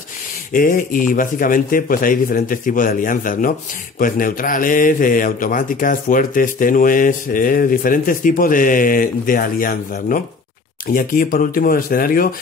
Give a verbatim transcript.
Eh, y básicamente pues hay diferentes tipos de alianzas, ¿no? Pues neutrales, eh, automáticas, fuertes, tenues, eh, diferentes tipos de, de alianzas, ¿no? Y aquí, por último, el escenario